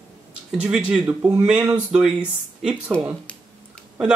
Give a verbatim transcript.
dividido por menos dois y